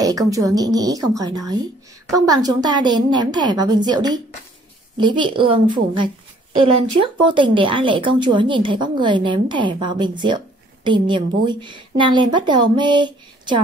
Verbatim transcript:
Công chúa nghĩ nghĩ không khỏi nói, không bằng chúng ta đến ném thẻ vào bình rượu đi. Lý Vị Ương phủ ngạch, từ lần trước vô tình để A Lệ công chúa nhìn thấy có người ném thẻ vào bình rượu, tìm niềm vui, nàng liền bắt đầu mê trò